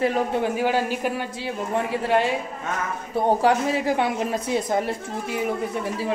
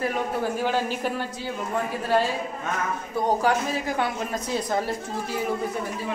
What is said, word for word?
लोग तो गंदी बड़ा नहीं करना चाहिए, भगवान की तरह है तो औकात में लेकर काम करना चाहिए। साले चूती लोग से गंदी